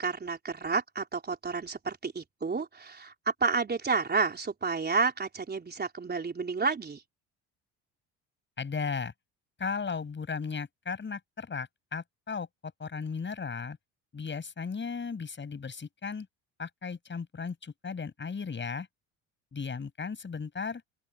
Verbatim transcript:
karena kerak atau kotoran seperti itu, apa ada cara supaya kacanya bisa kembali bening lagi? Ada. Kalau buramnya karena kerak atau kotoran mineral, biasanya bisa dibersihkan pakai campuran cuka dan air ya. Diamkan sebentar,